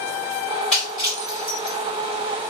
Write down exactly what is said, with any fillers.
(no speech)